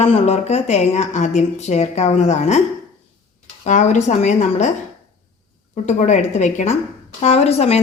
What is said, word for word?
എന്നുള്ളവർക്ക് തേങ്ങ ആദ്യം ചേർക്കാവുന്നതാണ്. ആ ഒരു സമയം നമ്മൾ പുട്ടുകുടം എടുത്ത് വെക്കണം. ആ ഒരു സമയം